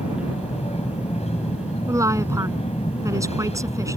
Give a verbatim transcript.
rely upon. That is quite sufficient.